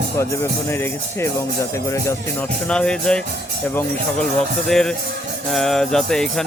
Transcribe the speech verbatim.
পর্যবেক্ষণে রেখেছে এবং যাতে করে গাছটি নষ্ট না হয়ে যায় এবং সকল ভক্তদের যাতে এখানে